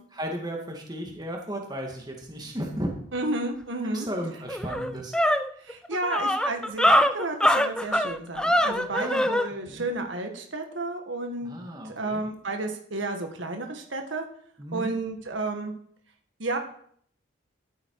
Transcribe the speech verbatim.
Heidelberg verstehe ich, Erfurt weiß ich jetzt nicht. Mhm, mhm. Ist da irgendwas Spannendes? Ja, ich weiß, sie können sehr schön sein. Also beide wohl schöne Altstädte und Ah, okay. ähm, beides eher so kleinere Städte. Mhm. Und ähm, ja,